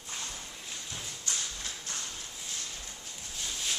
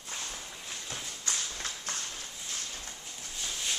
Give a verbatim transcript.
(no speech)